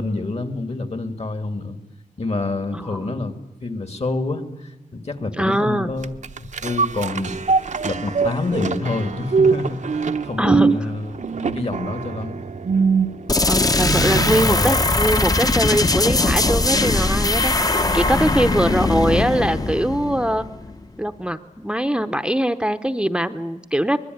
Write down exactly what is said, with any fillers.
dữ lắm, hông biết là có nên coi hông nữa. Nhưng mà Ờ. thường nó là phim về show á, chắc là cũng không À. có vui, còn Lật Mặt tám thì thôi, không Ờ. không không cái dòng đó cho lắm. Ờ, thật sự là nguyên một cái nguyên một cái series của Lý Hải tôi hông thấy phim nào hay hết á. Chỉ có cái phim vừa rồi á là, kiểu, ơ, Lật Mặt mấy ha, bảy hay ta, cái gì mà, kiểu, nó